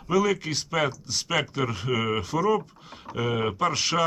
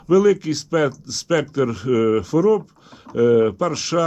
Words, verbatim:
великий спектр хвороб, парша,